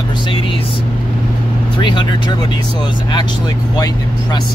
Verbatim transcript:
Mercedes three hundred turbo diesel is actually quite impressive.